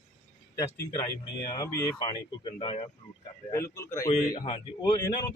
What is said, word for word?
Testing ਕਰਾਈ ਹੋਈ ਆ ਵੀ ਇਹ ਪਾਣੀ ਕੋਈ ਗੰਦਾ ਆ ਪੋਲੂਟ ਕਰ ਰਿਹਾ। ਬਿਲਕੁਲ ਕਰਾਈ ਕੋਈ। ਹਾਂਜੀ ਉਹ ਇਹਨਾਂ ਨੂੰ